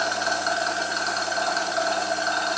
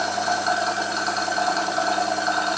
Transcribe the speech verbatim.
(no speech)